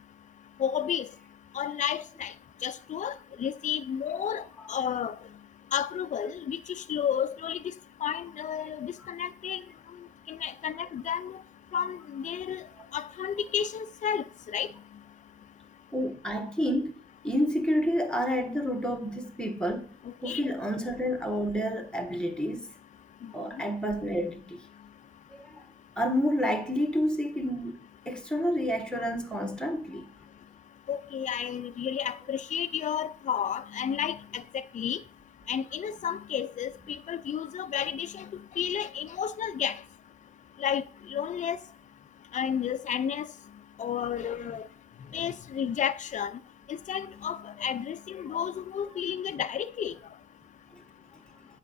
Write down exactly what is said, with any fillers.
hobbies, or lifestyle just to receive more uh, approval, which is slow, slowly disappoint, uh, disconnected, connect, connect them from their authentication selves, right? Oh, I think insecurities are at the root of these people who feel uncertain about their abilities uh, and personality are more likely to seek in- external reassurance constantly. Okay, I really appreciate your thought and like exactly. And in some cases, people use a validation to fill a emotional gaps like loneliness and sadness or uh, face rejection instead of addressing those who are feeling it directly.